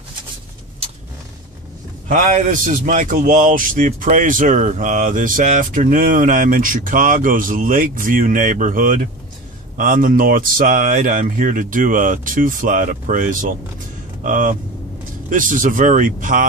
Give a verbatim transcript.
Hi, this is Michael Walsh, the appraiser. Uh, this afternoon I'm in Chicago's Lakeview neighborhood on the north side. I'm here to do a two-flat appraisal. Uh, this is a very positive